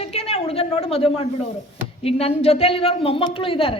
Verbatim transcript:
ಅದಕ್ಕೇನೆ ಹುಡುಗನ ನೋಡಿ ಮದುವೆ ಮಾಡಿಬಿಡೋರು. ಈಗ ನನ್ನ ಜೊತೆಲಿರೋರು ಮೊಮ್ಮಕ್ಕಳು ಇದ್ದಾರೆ,